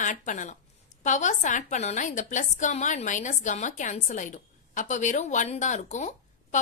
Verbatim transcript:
Add பண்ணலாம். Powers add பண்ணோம்னா இந்த plus gamma and minus gamma cancel ஆயிடும். அப்ப வெறும் ஒன் தான் இருக்கும்.